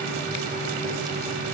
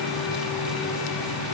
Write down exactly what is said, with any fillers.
(no speech)